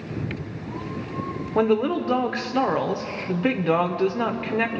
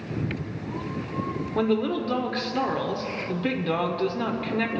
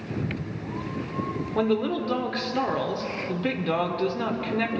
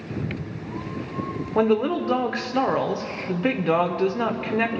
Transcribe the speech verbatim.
When the little dog snarls, the big dog does not connect